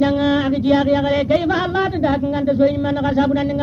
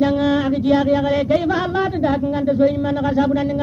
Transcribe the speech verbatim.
Nanga aki jiari akale kai ma Allah ta dakan kan ta so iman ka sabunan